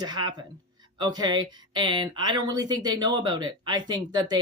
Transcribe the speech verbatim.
to happen. Okay. And I don't really think they know about it. I think that they